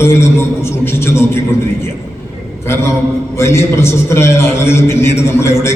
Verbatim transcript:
ഒന്ന് സൂക്ഷിച്ചു നോക്കിക്കൊണ്ടിരിക്കുക. കാരണം വലിയ പ്രശസ്തരായ ആളുകൾ പിന്നീട് നമ്മളെവിടെ